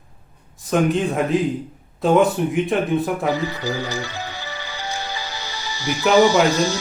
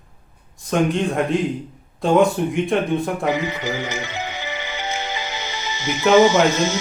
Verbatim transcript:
संगी झाली तेव्हा सुगीच्या दिवसात आम्ही खळ लावत होतो. भिका व बायजांनी